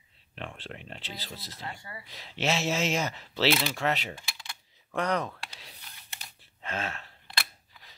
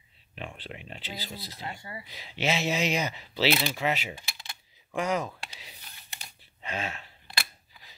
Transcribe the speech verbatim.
No, sorry, not Chase. What's his name? Yeah, yeah, yeah. Blazing Crusher. Whoa. Ah.